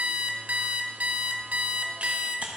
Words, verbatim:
(no speech)